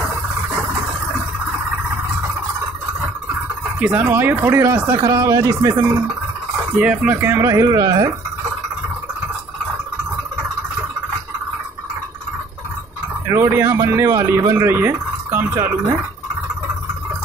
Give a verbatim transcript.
किसानों हाँ, ये थोड़ी रास्ता ख़राब है जिसमें से ये अपना कैमरा हिल रहा है। रोड यहाँ बनने वाली है, बन रही है, काम चालू है।